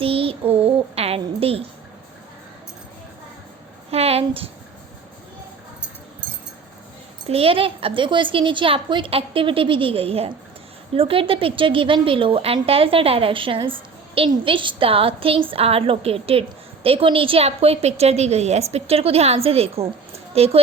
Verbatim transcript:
C O N D, hand. Clear है। अब देखो इसके नीचे आपको एक एक्टिविटी भी दी गई है। Look at the picture given below and tell the directions in which the things are located. देखो नीचे आपको एक पिक्चर दी गई है, इस पिक्चर को ध्यान से देखो। देखो